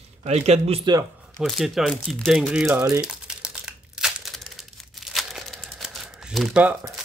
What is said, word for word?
Allez, quatre boosters. On va essayer de faire une petite dinguerie là. Allez. J'ai pas